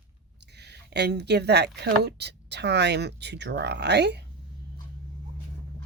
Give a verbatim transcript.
and give that coat time to dry.